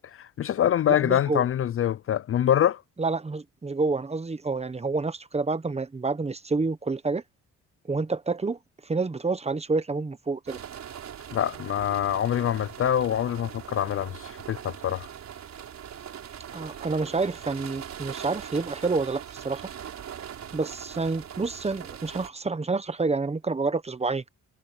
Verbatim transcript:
مش هسألهم بقى يا لا مش جدعان انتوا جوه. عاملينه ازاي وبتاع من بره. لا لا مش مش جوه، انا قصدي اه يعني هو نفسه كده بعد ما بعد ما يستوي وكل حاجه، وانت بتاكله في ناس بتعصر عليه شويه ليمون من فوق كده. لا، ما عمري ما عملتها وعمري ما هفكر اعملها، مش حاسسها بصراحة. آه، انا مش عارف يعني، مش عارف يبقى حلو ولا لا الصراحه. بس يعني بص يعني مش هنخسر مش هنخسر حاجه يعني، انا ممكن ابقى اجرب في اسبوعين.